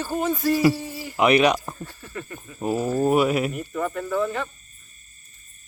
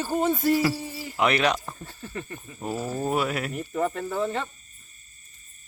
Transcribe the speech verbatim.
คูณสี่เอาอีกแล้วโอ้ยมีตัวเป็นโดนครับ